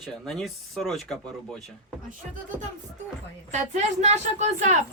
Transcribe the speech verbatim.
Наніс сорочка поробоча. А що то там стукає? Та це ж наша коза.